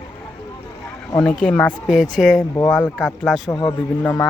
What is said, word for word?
অনেকেই মাছ পেয়েছে, বোয়াল, কাতলা সহ বিভিন্ন মাছ।